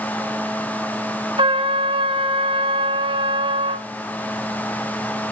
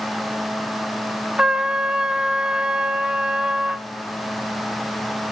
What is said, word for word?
(no speech)